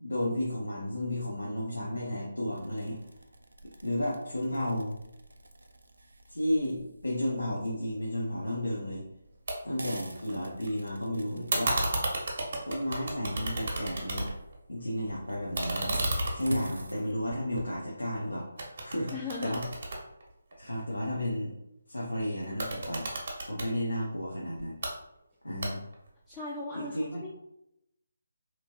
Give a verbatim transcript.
โดนพิษของมันซึ่งพิษของมันล้มช้างได้หลายตัวเลยหรือแบบชนเผ่าที่เป็นชนเผ่าจริงๆเป็นชนเผ่าดั้งเดิมเลยตั้งแต่กี่ร้อยปีมาก็ไม่รู้ต้นไม้ไหนเป็นแปลกๆเนี่ยจริงๆอยากไปแบบนี้แค่อยากแต่ไม่รู้ว่าถ้ามีโอกาสจะกล้าหรือเปล่าครับแต่ว่าถ้าเป็นซาฟารีนะไม่ไปผมไม่ได้น่ากลัวขนาดนั้นอ่าใช่เพราะว่าจริงๆ